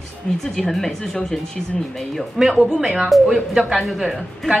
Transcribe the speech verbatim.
你自己很美式休闲，其实你没有，没有，我不美吗？我有比较干就对了，干